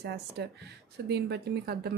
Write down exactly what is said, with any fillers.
disaster. So దీన్ని బట్టి మీకు అర్థం